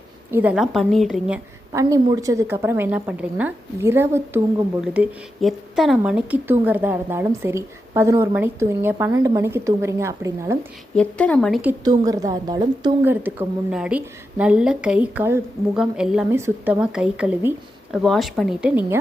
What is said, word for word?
இதெல்லாம் பண்ணிடுறீங்க. பண்ணி முடித்ததுக்கப்புறம் என்ன பண்ணுறீங்கன்னா, இரவு தூங்கும் பொழுது எத்தனை மணிக்கு தூங்குறதா இருந்தாலும் சரி, பதினோரு மணிக்கு தூங்குறீங்க, பன்னெண்டு மணிக்கு தூங்குறீங்க அப்படின்னாலும், எத்தனை மணிக்கு தூங்குறதா இருந்தாலும் தூங்குறதுக்கு முன்னாடி நல்ல கை கால் முகம் எல்லாமே சுத்தமாக கை கழுவி வாஷ் பண்ணிவிட்டு நீங்கள்